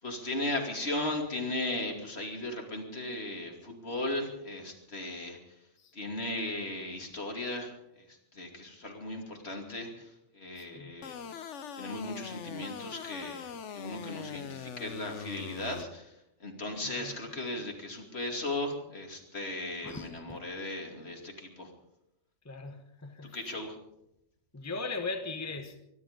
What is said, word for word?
pues tiene afición, tiene pues ahí de repente fútbol, este, tiene historia, este, que eso es algo muy importante. eh, Tenemos muchos sentimientos que, que uno que nos identifica es la fidelidad. Entonces creo que desde que supe eso, este, me enamoré de, de este equipo. Claro. ¿Tú qué show? Yo le voy a Tigres.